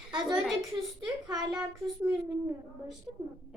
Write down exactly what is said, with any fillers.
Az önce küstük. Hala küs müyüz bilmiyorum. Barıştık mı?